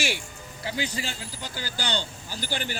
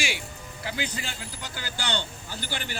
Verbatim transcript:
Commission గారికి వినతిపత్రం ఇద్దాం. అందుకని మీరు